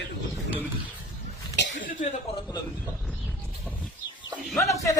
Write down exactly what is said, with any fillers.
Ito ito ito para pala. Mana saya